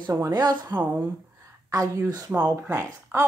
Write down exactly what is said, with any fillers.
someone else's home, I use small plants.